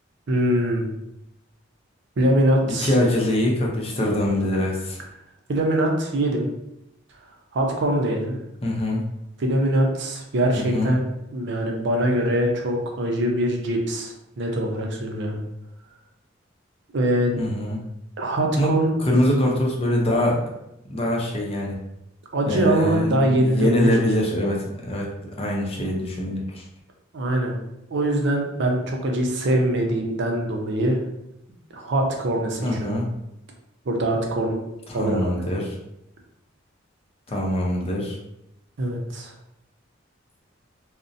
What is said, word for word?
Hmm, İki Flaminat. acılıyı kapıştırdım biraz. Flaminat yedim. Hatkom da yedim. Hı hı. Flaminat Hı hı. gerçekten yani bana göre çok acı bir cips. Net olarak söylüyorum. Ee, Hı hı. Ama Hatkom kırmızı Doritos böyle daha daha şey yani acı ama eee, daha yenilebilir. yenilebilir. Evet, evet, aynı şeyi düşündük. Aynen. O yüzden ben çok acıyı sevmediğimden dolayı hot corn'u Hı seçiyorum. hı. Burada hot corn alırım abi. Tamamdır. Tamamdır. Evet.